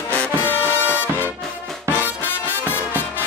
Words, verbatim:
(no speech)